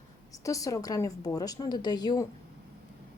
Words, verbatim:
сто сорок грамів борошна, додаю